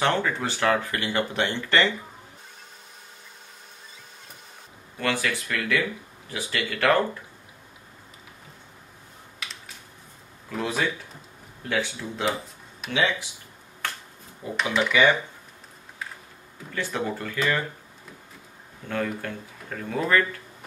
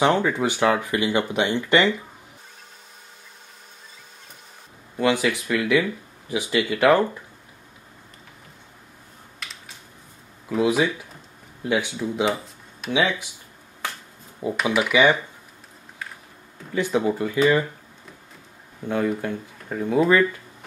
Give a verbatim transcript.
sound, it will start filling up the ink tank. Once it's filled in, just take it out, close it. Let's do the next. Open the cap, place the bottle here. Now you can remove it.